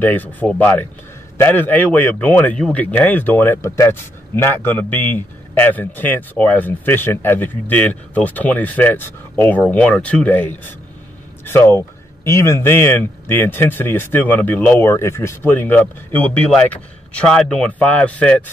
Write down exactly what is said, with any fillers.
days for full body. That is a way of doing it. You will get gains doing it, but that's not going to be as intense or as efficient as if you did those twenty sets over one or two days. So even then, the intensity is still going to be lower if you're splitting up. It would be like, try doing five sets